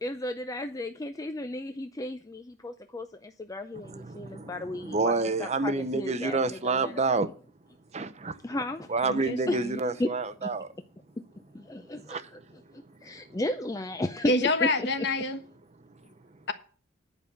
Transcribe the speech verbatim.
And so then I said, can't chase no nigga. He chased me. He posted quotes on Instagram. He made me famous by the way. Boy, how many niggas you done slammed out? Huh? Well, how many niggas you done slammed out? Just one. Is your rap done, Naya?